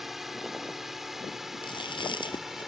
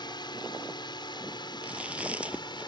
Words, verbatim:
(no speech)